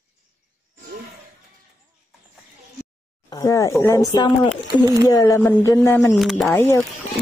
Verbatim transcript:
Rồi làm xong rồi, giờ là mình rinh ra mình đãi vô